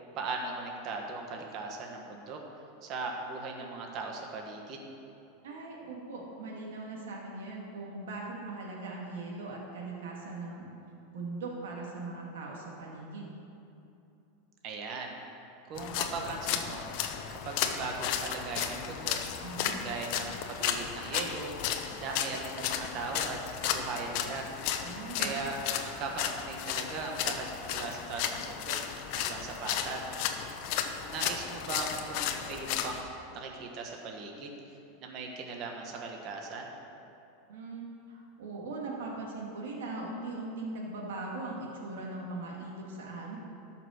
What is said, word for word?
Paano konektado ang kalikasan ng bundok sa buhay ng mga tao sa paligid? Ay, opo, malinaw na sa akin ngayon kung bakit mahalaga ang yelo at kalikasan ng bundok para sa mga tao sa paligid. Ayan. Kung mapapansin mo, kapag may bagong kalagayan ng bundok, Mhm. gaya ng pagiging ng yelo, dami agad ng mga tao at buhayan nila. Kaya Ah, nagkakaroon talaga ang lahat mula sa taas ng bundok hanggang sa patag. Nais mo ba kung may iba bang nakikita sa paligid na may kinalaman sa kalikasan? hmm, oo, napapansin ko rin na unti-unting nagbabago ang itsura ng mga ilog sa amin.